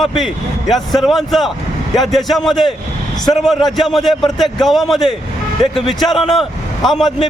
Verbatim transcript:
या सर्वांचा या देशामध्ये सर्व राज्यामध्ये प्रत्येक गावामध्ये एक विचारानं आम आदमी